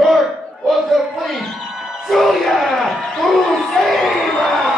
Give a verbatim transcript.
Mark was the police. Julia Hussein!